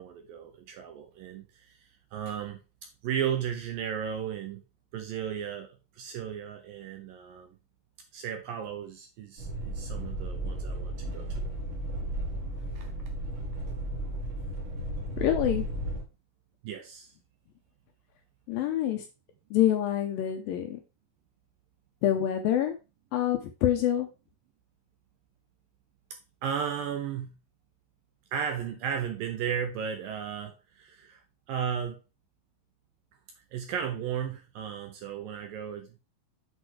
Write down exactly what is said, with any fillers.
want to go and travel. And um, Rio de Janeiro and Brasilia, Brasilia and um, Sao Paulo is, is, is some of the ones I want to go to. Really? Yes. Nice. Do you like the the, the weather of Brazil? Um, I haven't I haven't been there, but uh, uh, it's kind of warm. Um, so when I go, it's